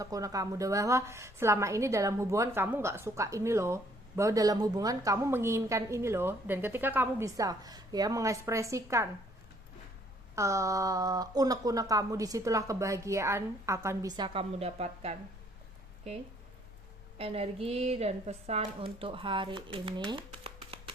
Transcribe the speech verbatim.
ke kamu bahwa selama ini dalam hubungan kamu nggak suka ini loh, bahwa dalam hubungan kamu menginginkan ini loh. Dan ketika kamu bisa ya mengekspresikan uh, unek-unek kamu, disitulah kebahagiaan akan bisa kamu dapatkan. Oke, okay. Energi dan pesan untuk hari ini.